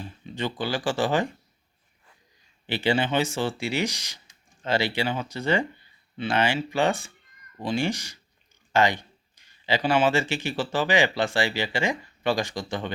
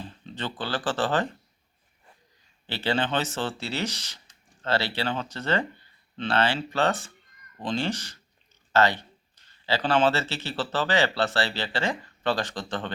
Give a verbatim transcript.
যোগ করলে কত হয়, এখানে হয় চৌত্রিশ আর এখানে হচ্ছে যে নাইন প্লাস উনিশ আই। এখন আমাদেরকে কি করতে হবে, এ প্লাস আই বি আকারে প্রকাশ করতে হবে।